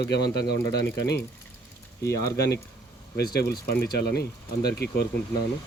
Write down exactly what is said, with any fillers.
ఆరోగ్యవంతంగా ఉండడానికని ఈ organic vegetables పండించాలని అందరికీ కోరుకుంటున్నాను.